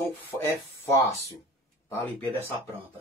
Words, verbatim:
É fácil, tá? A limpeza dessa planta.